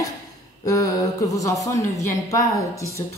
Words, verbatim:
euh, que vos enfants ne viennent pas, euh, qui se